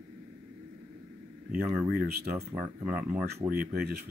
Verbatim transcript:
younger reader stuff, coming out in March, forty-eight pages for